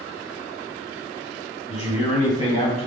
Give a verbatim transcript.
Did you hear anything after